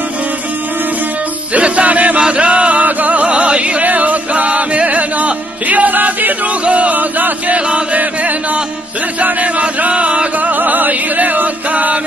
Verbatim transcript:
Станема draga ile od kamena, htjela si drugo za cijela vremena. Srca nema draga ile od kamena.